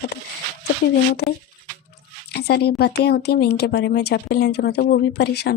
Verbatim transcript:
पता जब भी विंग होता है सारी बातें होती हैं विंग के बारे में, जहाँ पे लेंस होते हैं वो भी परेशान